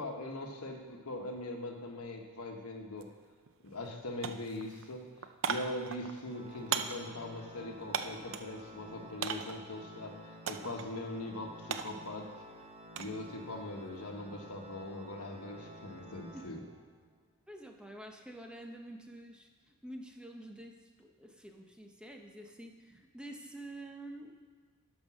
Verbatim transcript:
Pá, eu não sei porque a minha irmã também é que vai vendo, acho que também vê isso. E ela disse-me que entretanto há uma série qualquer que aparece uma rapariga como que ele está, é quase o mesmo nível de psicopata. E eu tipo, oh meu Deus, já não bastava um, agora há dois, como está a dizer. Pois é, pá, eu acho que agora anda muitos, muitos filmes desse, filmes e séries assim, desse,